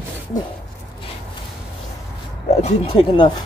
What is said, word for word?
That didn't take enough.